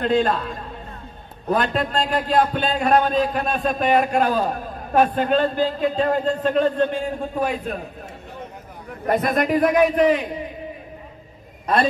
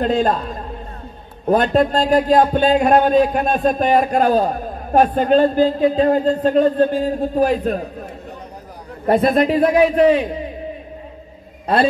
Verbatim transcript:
कडेला वाटत नाही का की आपल्या घरामध्ये एखादं असं तयार करावं का सगळंच बँकेत ठेवायचं सगळंच जमिनीत गुंतवायचं कशासाठी जगायचंय।